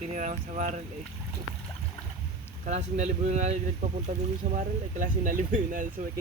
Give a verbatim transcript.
Tinira sa barrel eh. Klaseng nalibo yung nalit papunta doon sa barrel eh. Klaseng nalibo yung nalit sa